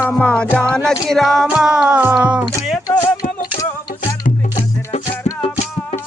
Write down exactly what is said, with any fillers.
Rama Janaki Rama